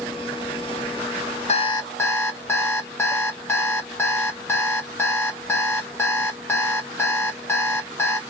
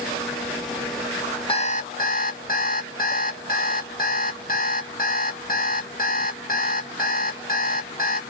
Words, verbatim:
(no speech)